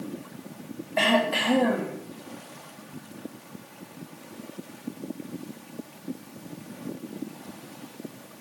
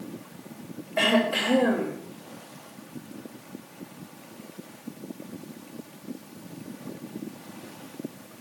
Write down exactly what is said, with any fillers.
(no speech)